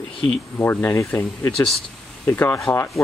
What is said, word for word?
heat more than anything. It just, it got hot